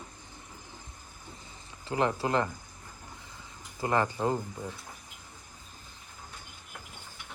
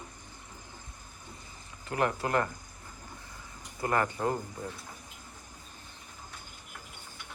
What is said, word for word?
तुला तुला तुला हात लावू बरं.